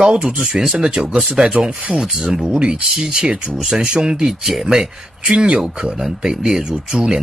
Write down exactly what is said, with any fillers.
高祖至玄圣的九个世代中，父子、母女、妻妾、祖孙、兄弟姐妹均有可能被列入株连